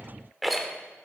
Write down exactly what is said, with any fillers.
(no speech)